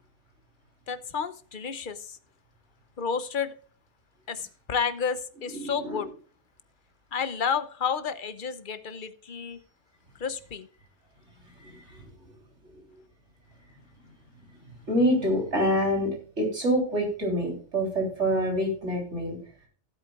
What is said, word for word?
That sounds delicious. Roasted asparagus is so good. I love how the edges get a little crispy. Me too, and it's so quick to make, perfect for a weeknight meal.